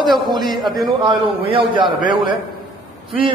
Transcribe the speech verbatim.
这苦力啊，点都阿龙文要家的白乌嘞，所以